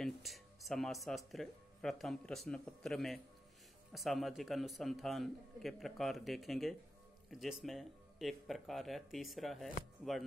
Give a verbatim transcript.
समाजशास्त्र प्रथम प्रश्न पत्र में सामाजिक अनुसंधान के प्रकार देखेंगे, जिसमें एक प्रकार है, तीसरा है वर्ण